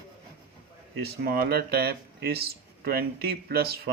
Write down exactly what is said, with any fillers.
smaller tab is twenty plus five.